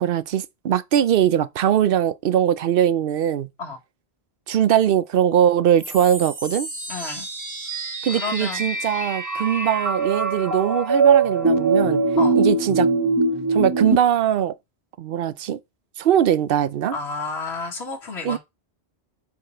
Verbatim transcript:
뭐라 하지? 막대기에 이제 막 방울이랑 이런 거 달려있는 어. 줄 달린 그런 거를 좋아하는 것 같거든? 응. 근데 그러면... 그게 진짜 금방 얘네들이 너무 활발하게 놀다 보면 어. 이게 진짜 정말 금방 뭐라 하지? 소모된다 해야 되나? 아, 소모품이군.